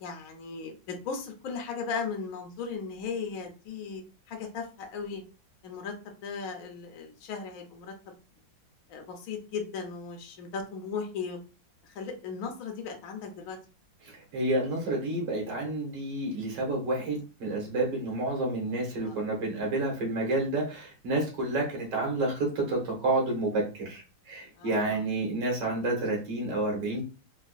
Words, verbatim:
يعني بتبُص لكل حاجة بقى من منظور إن هي دي حاجة تافهة أوي، المرتب ده ال الشهري هيبقى مرتب آآ بسيط جدًا ومش ده طموحي، خل النظرة دي بقت عندك دلوقتي؟ هي النظرة دي بقت عندي لسبب واحد من الأسباب، إنه معظم الناس اللي آه، كنا بنقابلها في المجال ده، ناس كلها كانت عاملة خطة التقاعد المبكر، آه، يعني ناس عندها تلاتين أو أربعين